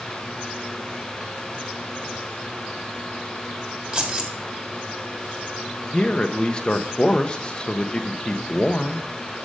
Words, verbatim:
Here, at least, are forests so that you can keep warm.